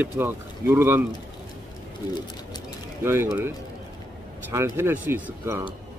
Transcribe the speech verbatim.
에집트와 요르단 그 여행을 잘 해낼 수 있을까